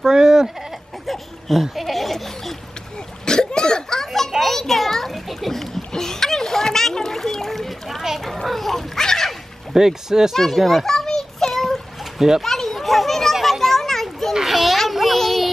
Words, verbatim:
friend. I'm gonna pour back over here. Okay. Big sister's Daddy, gonna. Yep. Daddy, you told me to go.